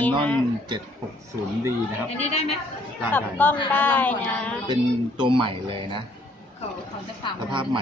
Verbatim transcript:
นอนเจ็ดหกศูนย์ดีนะครับอันนี้ได้ไหมจับต้องได้นะเป็นตัวใหม่เลยนะสภาพใหม่